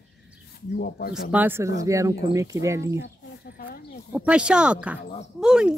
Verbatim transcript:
Os pássaros vieram comer que galinha. Ô, Paixoca, bom